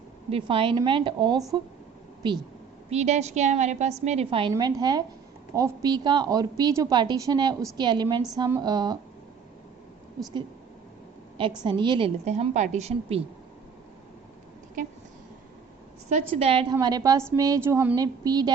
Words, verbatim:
Refinement of P, P dash क्या है हमारे पास में, रिफाइनमेंट है ऑफ पी का, और पी जो पार्टीशन है उसके एलिमेंट्स हम आ, उसके एक्सन ये ले लेते हैं हम पार्टीशन पी, ठीक है। सच दैट हमारे पास में जो हमने पी